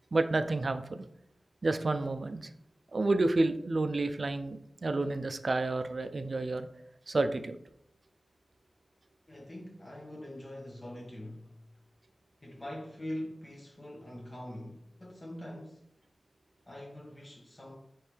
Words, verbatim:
but nothing harmful. Just one moment. Would you feel lonely flying alone in the sky or uh, enjoy your solitude? I think I would enjoy the solitude. It might feel peaceful and calming, but sometimes I would wish some